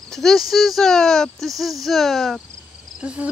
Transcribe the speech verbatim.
So this is uh this is uh this is